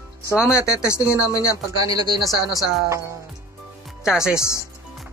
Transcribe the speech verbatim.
So mamaya tetestingin namin yan pagka nilagay na sa ano sa chassis.